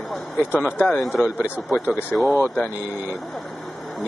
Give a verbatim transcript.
Esto no está dentro del presupuesto que se vota ni...